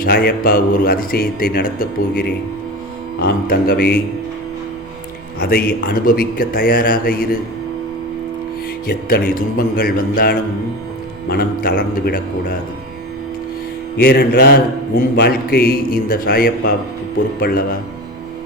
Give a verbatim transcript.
சாயப்பா ஒரு அதிசயத்தை நடத்தப் போகிறேன். ஆம் தங்கமே, அதை அனுபவிக்க தயாராக இரு. எத்தனை துன்பங்கள் வந்தாலும் மனம் தளர்ந்து விடக்கூடாது. ஏனென்றால் உன் வாழ்க்கை இந்த சாயப்பாவுக்கு பொறுப்பல்லவா.